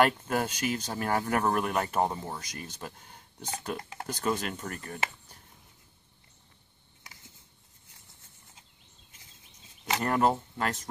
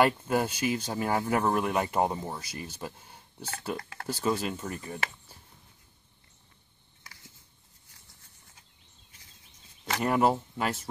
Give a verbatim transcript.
like the sheaves. I mean, I've never really liked all the Moore sheaves, but this this goes in pretty good. The handle, nice